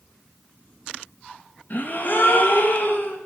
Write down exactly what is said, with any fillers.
(no speech)